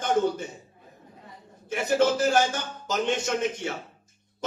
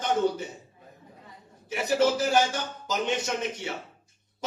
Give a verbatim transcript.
डोलते हैं। कैसे डोलते हैं रायता? परमेश्वर ने किया।